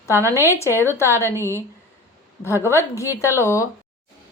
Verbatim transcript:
తననే చేరుతారని భగవద్గీతలో